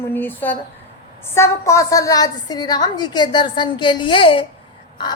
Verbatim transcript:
मुनीश्वर सब कौशल राज श्री राम जी के दर्शन के लिए